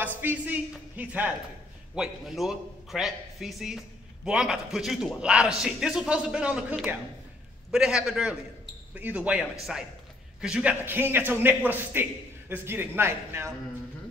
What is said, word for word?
feces, he's tired of it. Wait, manure, crap, feces. Boy, I'm about to put you through a lot of shit. This was supposed to have been on the cookout, but it happened earlier. But either way, I'm excited. Because you got the king at your neck with a stick. Let's get ignited now. Mm-hmm.